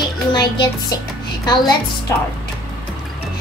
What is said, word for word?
you might get sick. Now let's start.